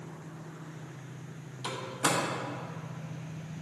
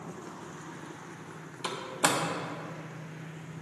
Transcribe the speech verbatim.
(no speech)